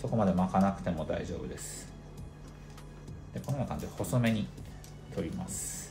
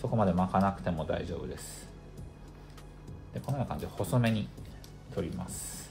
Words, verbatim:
そこまで巻かなくても大丈夫です。でこのような感じで細めに取ります。